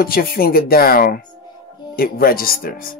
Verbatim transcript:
Put your finger down, it registers.